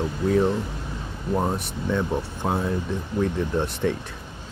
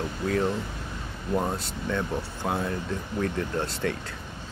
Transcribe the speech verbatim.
The will was never filed with the state.